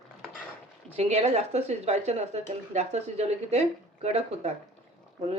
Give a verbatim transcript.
झिंग्याला जास्त शिजवायचे नसतं, जास्त शिजवले की ते कडक होतात, म्हणून